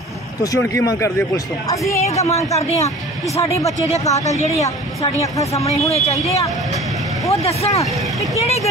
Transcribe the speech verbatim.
ਤੁਸੀਂ ਹੁਣ ਕੀ ਮੰਗ ਕਰਦੇ ਹੋ ਪੁਲਿਸ ਤੋਂ? ਅਸੀਂ ਇਹ ਮੰਗ ਕਰਦੇ ਹਾਂ ਕਿ ਸਾਡੇ ਬੱਚੇ ਦੇ ਕਾਤਲ ਜਿਹੜੇ ਆ ਸਾਡੀਆਂ ਅੱਖਾਂ ਸਾਹਮਣੇ ਹੋਣੇ ਚਾਹੀਦੇ ਆ। ਉਹ ਦੱਸਣ ਕਿ ਕਿਹੜੀ